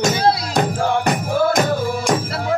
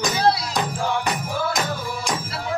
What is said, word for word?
(no speech)